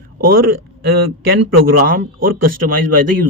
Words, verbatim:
or uh, can programmed or customized by the user.